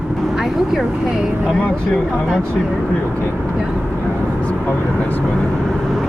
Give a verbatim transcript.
I hope you're okay. Like, I'm actually, I'm actually pretty okay. Yeah? Yeah, it's probably the nice weather.